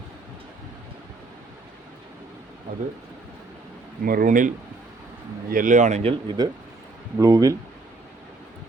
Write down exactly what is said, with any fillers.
അത് മെറൂണിൽ യെല്ലോ ആണെങ്കിൽ ഇത് ബ്ലൂവിൽ